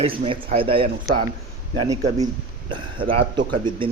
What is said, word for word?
इसमें फ़ायदा या नुकसान, यानी कभी रात तो कभी दिन